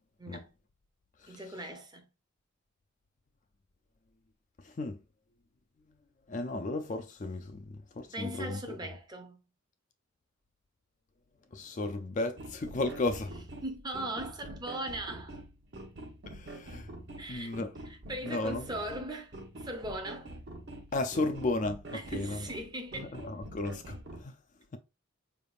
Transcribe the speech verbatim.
No, inizia con S. Mm. Eh no, allora forse mi, forse mi Pensa al trovo un po'. sorbetto. Sorbet qualcosa. No, Sorbona. No, Inizia no, col no. sorb. Sorbona. Ah, Sorbona. Ok, no. Sì. No, non conosco.